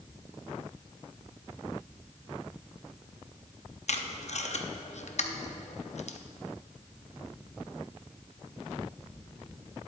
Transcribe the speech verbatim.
(no speech)